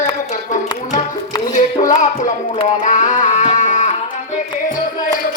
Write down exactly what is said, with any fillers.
గర్భమున చేతుల కులములోనా